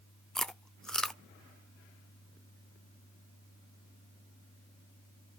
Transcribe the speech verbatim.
(no speech)